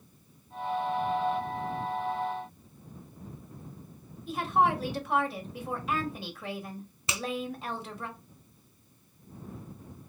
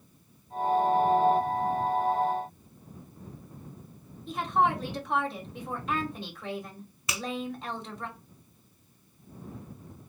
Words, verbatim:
He had hardly departed before Anthony Craven, the lame elder brother,